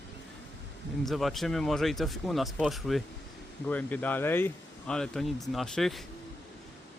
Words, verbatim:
Więc zobaczymy, może i coś u nas poszły gołębie dalej, ale to nic z naszych.